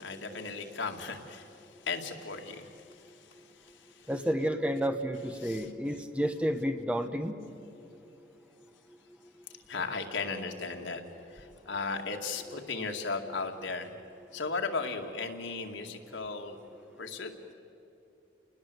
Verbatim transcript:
I definitely come and support you. That's the real kind of you to say. It's just a bit daunting. I can understand that. Uh, it's putting yourself out there. So, what about you? Any musical pursuit?